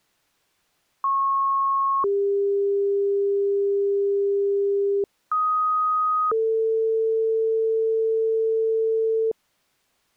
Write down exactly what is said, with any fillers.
(no speech)